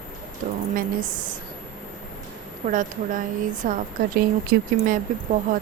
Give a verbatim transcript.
तो मैंने थोड़ा थोड़ा ही साफ़ कर रही हूँ क्योंकि मैं भी बहुत